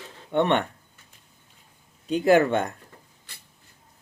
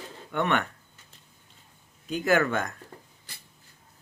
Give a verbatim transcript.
ও মা কি করবা?